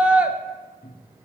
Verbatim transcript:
(no speech)